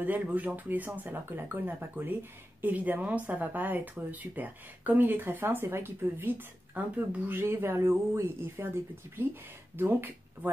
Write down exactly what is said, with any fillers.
Le modèle bouge dans tous les sens alors que la colle n'a pas collé, évidemment ça va pas être super. Comme il est très fin, c'est vrai qu'il peut vite un peu bouger vers le haut et, et faire des petits plis, donc voilà.